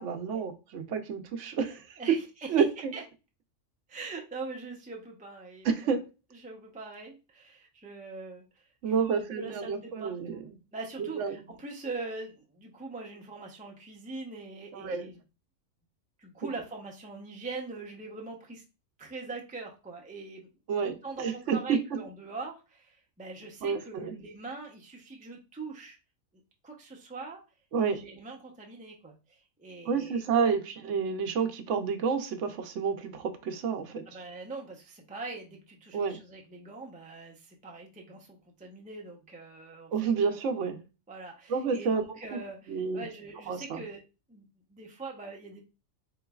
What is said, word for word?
Bah non, je veux pas qu'il me touche. Non, mais je suis un peu pareil, heu, je suis un peu pareil. Je je Non, vois un parce que peu la la dernière saleté de fois, partout. j'ai Bah, j'ai surtout, plein en plus, heu, du coup, moi, j'ai une formation en cuisine et Ouais. et du coup, la formation en hygiène, heu, je l'ai vraiment prise très à cœur, quoi et Ouais. autant dans mon travail qu'en dehors, bah, je sais Ouais, que c'est vrai. les mains, il suffit que je touche quoi que ce soit et Ouais. j'ai les mains contaminées, quoi Oui, c'est et ça et puis les les gens qui portent des gants, c'est pas forcément plus propre que ça, en Ah fait. bah, non, parce que c'est pareil, dès que tu touches quelque Ouais. chose avec les gants, bah, c'est pareil, tes gants sont contaminés donc heu, en fait, Bien heu, sûr, ouais. voilà Non, mais c'est et donc important heu, ouais, je je crois à sais ça. que d des fois, bah, il y a des